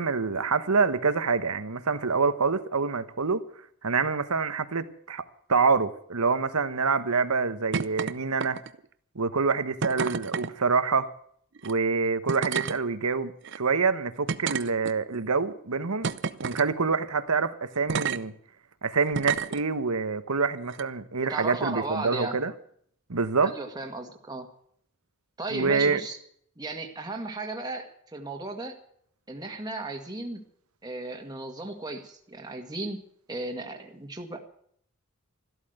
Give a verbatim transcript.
حفلة لكذا حاجة. يعني مثلا في الأول خالص أول ما يدخلوا هنعمل مثلا حفلة تعارف، اللي هو مثلا نلعب لعبة زي مين أنا، وكل واحد يسأل وبصراحة، وكل واحد يسأل ويجاوب شوية، نفك الجو بينهم ونخلي كل واحد حتى يعرف أسامي أسامي الناس إيه، وكل واحد مثلا إيه الحاجات اللي بيفضلها وكده. بالظبط. ايوه فاهم قصدك. اه طيب و... ماشي. بص يعني اهم حاجه بقى في الموضوع ده ان احنا عايزين آه ننظمه كويس، يعني عايزين آه نشوف بقى